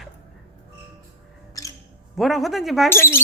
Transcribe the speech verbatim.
뭐라고 하든지 마셔야지.